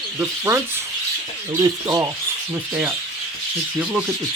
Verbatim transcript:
the fronts lift off, lift out. If you look at the